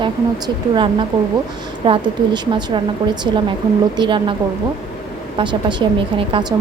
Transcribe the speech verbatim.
এখন হচ্ছে একটু রান্না করব। রাতে তো ইলিশ মাছ রান্না করেছিলাম, এখন লতি রান্না করব। পাশাপাশি আমি এখানে কাঁচা